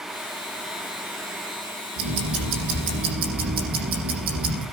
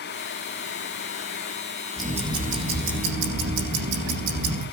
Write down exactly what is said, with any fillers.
(no speech)